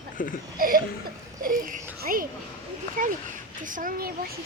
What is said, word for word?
Hi, Daddy, the song gave us